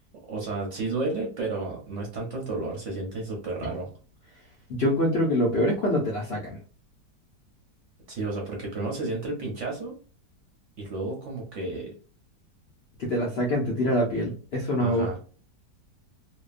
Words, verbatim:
O sea, sí duele, pero no es tanto el dolor, se siente súper raro. Yo encuentro que lo peor es cuando te la sacan. Sí, o sea, porque primero se siente el pinchazo y luego como que, Que te la sacan, te tira la piel. Eso no hago. ajá,